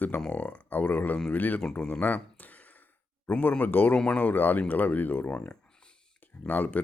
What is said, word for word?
நம்ம அவர்களை வந்து வெளியில் கொண்டு வந்தோன்னா ரொம்ப ரொம்ப கௌரவமான ஒரு ஆலிம்களாக வெளியில் வருவாங்க. நாலு பேர்